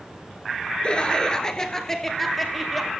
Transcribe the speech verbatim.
(no speech)